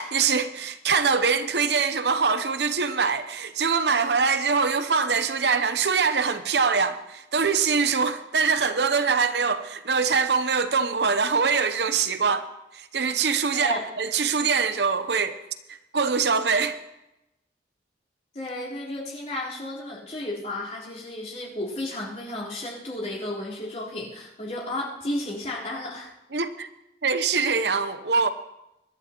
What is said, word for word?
就是看到别人推荐什么好书就去买，结果买回来之后又放在书架上，书架是很漂亮，都是新书，但是很多都是还没有没有拆封没有动过的。我也有这种习惯，就是去书店呃去书店的时候会过度消费。对，因为就听大家说这本《罪与罚》，它其实也是一部非常非常有深度的一个文学作品，我就啊激情下单了。对，是这样。我